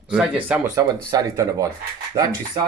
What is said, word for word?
Sad je samo, samo sanitarna voda. Znači sad